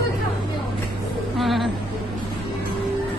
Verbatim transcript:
嗯。